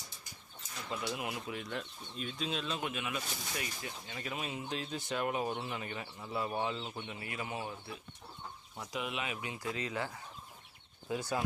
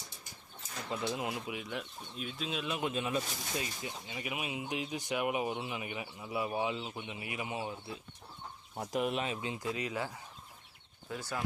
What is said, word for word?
என்ன பண்ணுறதுன்னு ஒன்றும் புரியல. இதுங்க எல்லாம் கொஞ்சம் நல்லா பெருசாகிடுச்சு. எனக்கு என்னமோ இந்த இது சேவலாக வரும்னு நினைக்கிறேன். நல்லா வால் கொஞ்சம் நீளமாக வருது. மற்றதெல்லாம் எப்படின்னு தெரியல. பெருசாக